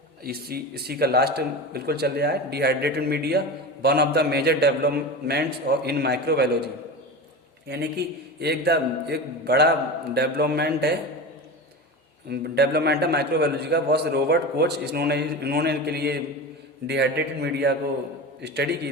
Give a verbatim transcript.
इसी इसी का लास्ट बिल्कुल चल रहा है, dehydrated media one of the major developments और इन माइक्रोबायोलॉजी, यानी कि एक द एक बड़ा डेवलपमेंट है डेवलपमेंट है माइक्रोबायोलॉजी का वॉस रॉबर्ट कोच। इन्होंने इन्होंने इनके लिए डिहाइड्रेटेड मीडिया को स्टडी की